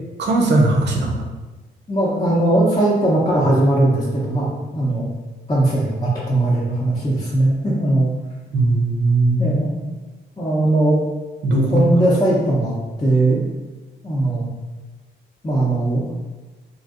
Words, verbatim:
関西の話なの？まあ、あの、埼玉から始まるんですけど、まあ、あの、関西が巻き込まれる話ですね。あの、うーん。ええ、あの、どこの？本で埼玉って、あの、まあ、あの、